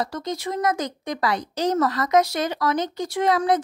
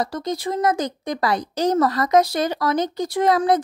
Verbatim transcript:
কত কিছুই না দেখতে পাই। এই মহাকাশের অনেক কিছুই আমরা